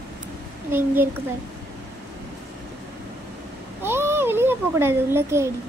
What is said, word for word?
இங்கே இருக்கு பாரு. ஏ வெளியில் போகக்கூடாது, உள்ளக்கே அடி.